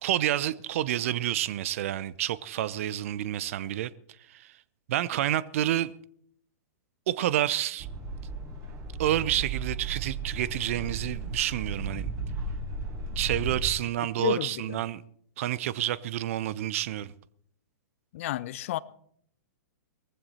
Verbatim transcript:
kod yaz kod yazabiliyorsun mesela, hani çok fazla yazılım bilmesen bile. Ben kaynakları o kadar ağır bir şekilde tüketi- tüketeceğimizi düşünmüyorum. Hani çevre açısından, doğa Katılıyorum bir de. açısından panik yapacak bir durum olmadığını düşünüyorum. Yani şu an